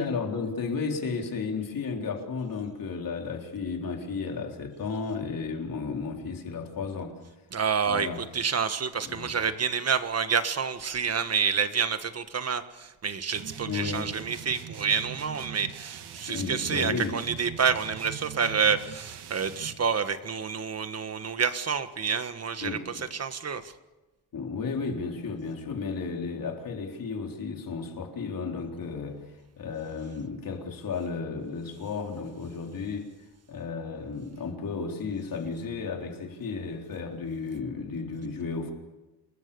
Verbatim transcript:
Alors donc tu oui, c'est c'est une fille, un garçon, donc heu, la la fille ma fille, elle a sept ans et mon mon fils, il a trois ans. Ah, Voilà. écoute, t'es chanceux parce que moi j'aurais bien aimé avoir un garçon aussi, hein, mais la vie en a fait autrement. Mais je te dis pas que Oui. j'échangerais mes filles pour rien au monde, mais c'est ce que Mmh, c'est, bah hein, quand on oui. est des pères, on aimerait ça faire euh, euh, du sport avec nos, nos, nos, nos garçons, puis hein, moi j'aurais pas Mmh. cette chance-là. Oui, oui, bien sûr, bien sûr, mais les, les- après, les filles aussi sont sportives, hein, donc euh, euh, quel que soit le, le sport, donc aujourd'hui, euh, on peut aussi s'amuser avec ces filles et faire du, du, du jouer au